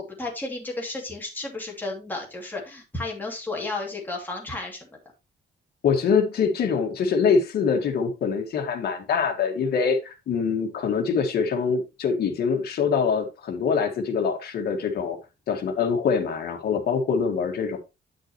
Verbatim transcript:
我不太确定这个事情是不是真的，就是他有没有索要这个房产什么的。我觉得这这种就是类似的这种可能性还蛮大的，因为嗯，可能这个学生就已经收到了很多来自这个老师的这种叫什么恩惠嘛，然后了包括论文这种。